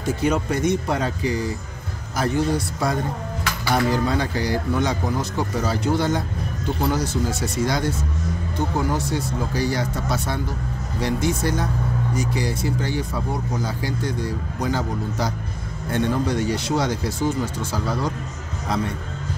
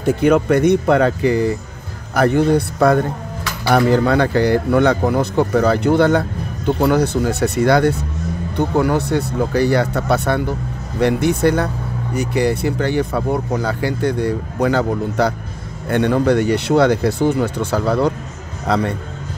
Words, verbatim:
Te quiero pedir para que ayudes, Padre, a mi hermana que no la conozco, pero ayúdala. Tú conoces sus necesidades, tú conoces lo que ella está pasando. Bendícela y que siempre haya favor con la gente de buena voluntad. En el nombre de Yeshua, de Jesús, nuestro Salvador. Amén.